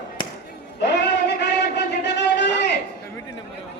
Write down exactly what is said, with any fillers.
సిద్ధంగా ఉండాలి.